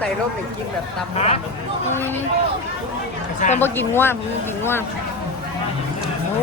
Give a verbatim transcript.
ใส่ร่มเนี่ยกินแบบตำนะผมมากินง่วงผมกินง่วง